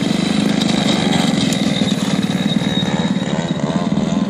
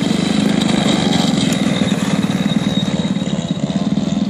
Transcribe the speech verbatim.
(no speech)